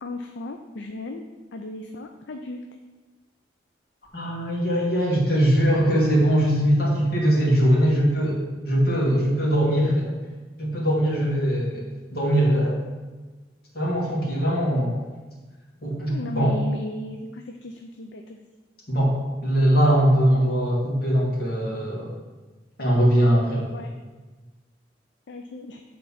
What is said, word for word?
Enfant, jeune, adolescent, adulte. Aïe, aïe, aïe, je te jure que c'est bon, je suis satisfait de cette journée. Je peux, je peux, je peux dormir. Je peux dormir, je vais dormir euh, vraiment tranquille, vraiment. Non, Bon, mais, mais c'est quoi cette question qui est bête aussi? bon. Là, on peut, on doit couper, donc, euh, et on revient après. Ouais, ok.